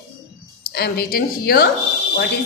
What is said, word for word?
I am written here. What is